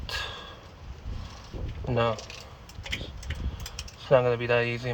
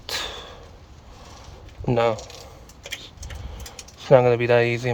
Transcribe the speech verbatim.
No, it's not going to be that easy.